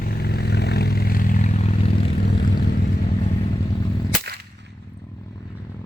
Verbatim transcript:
(no speech)